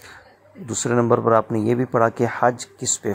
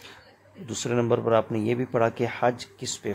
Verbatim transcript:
दूसरे नंबर पर आपने ये भी पढ़ा कि हज किस पे